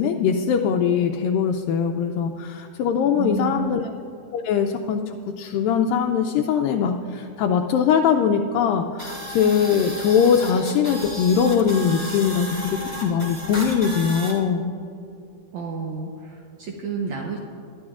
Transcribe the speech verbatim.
네? 예스걸이 돼 버렸어요. 그래서 제가 너무 이 사람들의 에 약간 자꾸 주변 사람들 시선에 막 다 맞춰서 살다 보니까 제 저 자신을 쪼끔 잃어버리는 느낌이라서 그게 쪼끔 많이 고민이 돼요. 어 지금 남은